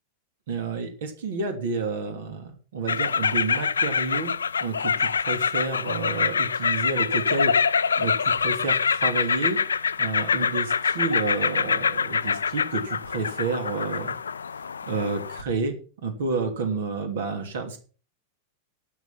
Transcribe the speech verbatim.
Et heu, est-ce qu'il y a des, heu, on va dire des matériaux, heu, que tu préfères, heu, utiliser, avec lesquels, heu, tu préfères travailler, heu, ou des styles, heu, des styles que tu préfères, heu heu, créer? Un peu, heu, comme, heu, bah, chaque